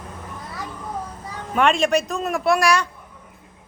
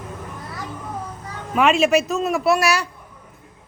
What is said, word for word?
மாடியில் போய் தூங்குங்க போங்க.